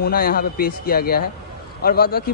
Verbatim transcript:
नमूना यहाँ पे पेश किया गया है और बाद बाकी